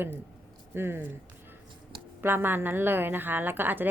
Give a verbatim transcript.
อืมประมาณนั้นเลยนะคะแล้วก็อาจจะได้